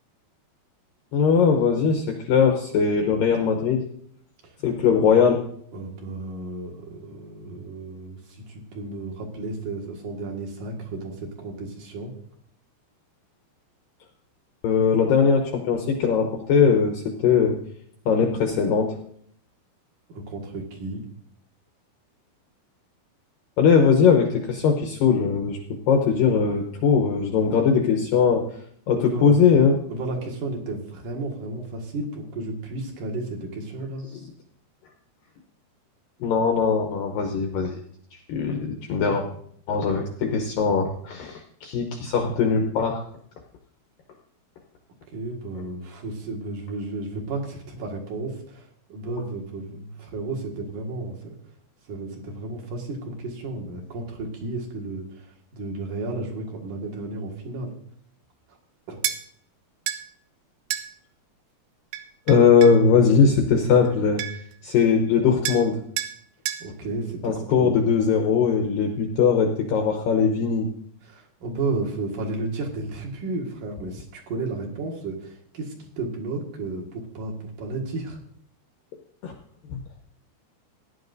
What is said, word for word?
Non, vas-y, c'est clair, c'est le Real Madrid. C'est le club royal. Euh, bah, euh, si tu peux me rappeler c'était son dernier sacre dans cette compétition. Euh, la dernière Champions League qu'elle a remportée, euh, c'était euh, l'année précédente. Euh, contre qui? Allez, vas-y avec tes questions qui saoulent. Euh, Je peux pas te dire euh, tout. Euh, Je dois me garder des questions à, à te Euh, poser, hein. bah, la question elle était vraiment, vraiment facile pour que je puisse caler ces deux questions-là. Non, non, non, vas-y, vas-y. Tu, tu me déranges avec tes questions euh, qui, qui sortent de nulle part. Ok, bah, faut se- bah, je vais, je vais, je vais pas accepter ta réponse. Bah, bah, bah, frérot, c'était vraiment, c'est- c'est- c'était vraiment facile comme question. Bah, contre qui est-ce que le, de- le Real a joué contre- l'année dernière en finale? Euh, vas-y, c'était simple. C'est le Dortmund. Ok, c'était Un contre. score de deux zéro et les buteurs étaient Carvajal et Vini. Un peu, fa- fallait le dire dès le début, frère. Mais si tu connais la réponse, euh, qu'est-ce qui te bloque euh, pour pas, pour pas la dire?